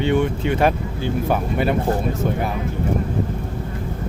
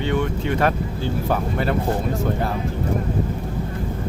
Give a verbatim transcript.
วิวทิวทัศน์ริมฝั่งแม่น้ำโขงสวยงามจริงครับ